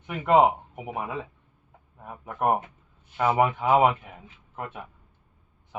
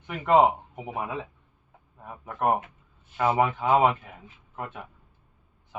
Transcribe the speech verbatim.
ซึ่งก็คงประมาณนั้นแหละนะครับแล้วก็การวางเท้าวางแขนก็จะส